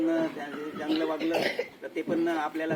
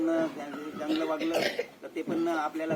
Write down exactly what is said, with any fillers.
जंगल वागलं तर ते पण आपल्याला